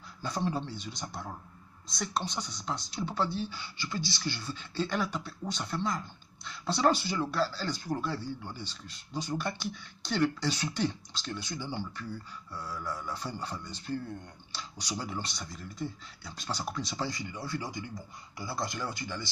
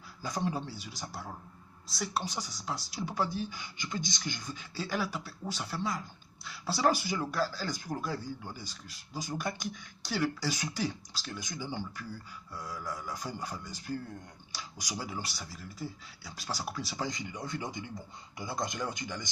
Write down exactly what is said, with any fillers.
La femme doit mesurer sa parole. C'est comme ça que ça se passe. Tu ne peux pas dire, je peux dire ce que je veux. Et elle a tapé où ça fait mal. Parce que dans le sujet, le gars, elle explique que le gars il doit des excuses. Donc c'est le gars qui, qui est insulté. Parce que l'insulte d'un homme le plus... Euh, la, la fin, enfin, l'esprit euh, au sommet de l'homme, c'est sa virilité. Et en plus, pas sa copine, c'est pas une fille. Une fille doit te dire, bon, ton cas, cela va-tu d'aller